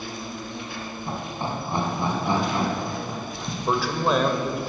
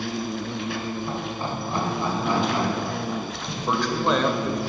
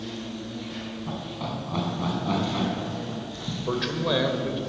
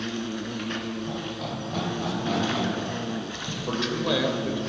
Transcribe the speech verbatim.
Virtual lab.